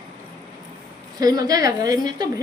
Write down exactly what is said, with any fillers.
সেই মজাই লাগে, এমনি তো